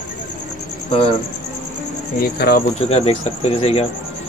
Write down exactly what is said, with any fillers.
और ये ख़राब हो चुका है, देख सकते हो जैसे कि आप